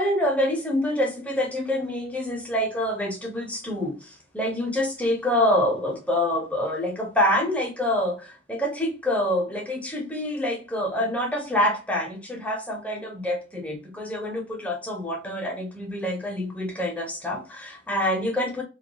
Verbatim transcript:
And a very simple recipe that you can make is, is like a vegetable stew. Like you just take a, a, a- a- like a pan, like a like a thick, uh, like it should be like a, a, not a flat pan. It should have some kind of depth in it because you're going to put lots of water and it will be like a liquid kind of stuff. And you can put